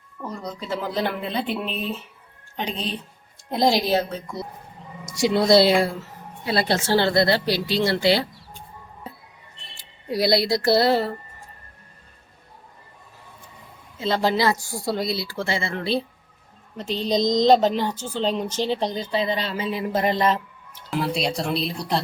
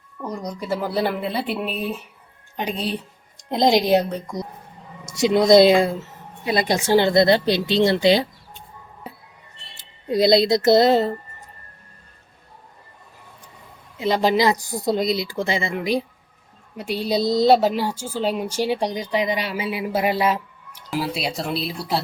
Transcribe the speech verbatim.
ಹೋಗ್ಬೇಕಿಂತ ಮೊದಲು ನಮ್ಮದೆಲ್ಲ ತಿಂಡಿ ಅಡುಗೆ ಎಲ್ಲ ರೆಡಿ ಆಗಬೇಕು. ಚಿನ್ನೋದ ಎಲ್ಲ ಕೆಲಸ ನಡೆದದ, ಪೇಂಟಿಂಗ್ ಅಂತೆ ಇವೆಲ್ಲ. ಇದಕ್ಕೆ ಎಲ್ಲ ಬಣ್ಣ ಹಚ್ಚೋ ಸಲುವಾಗಿ ಇಲ್ಲಿ ಇಟ್ಕೋತಾ ಇದ್ದಾರೆ ನೋಡಿ. ಮತ್ತು ಇಲ್ಲೆಲ್ಲ ಬಣ್ಣ ಹಚ್ಚೋ ಸಲುವಾಗಿ ಮುಂಚೆನೇ ತೆಗೆದಿರ್ತಾ ಇದ್ದಾರೆ, ಆಮೇಲೆ ಏನು ಬರಲ್ಲ ಅಂತ ಹೇಳ್ತಾರೆ ನೋಡಿ. ಇಲ್ಲಿ ಕೂತ